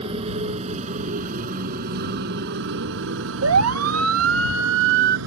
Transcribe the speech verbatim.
(no speech)